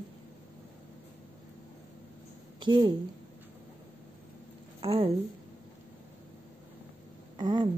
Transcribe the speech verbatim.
K L M